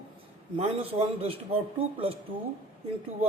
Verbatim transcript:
minus one raised to power two plus two into one.